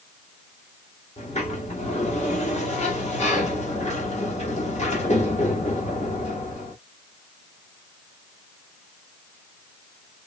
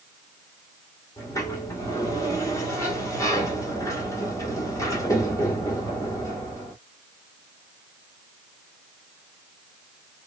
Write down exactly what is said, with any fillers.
(no speech)